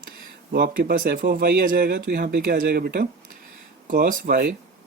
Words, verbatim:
वो आपके पास F of Y आ जाएगा, तो यहाँ पे क्या आ जाएगा बेटा, कॉस वाई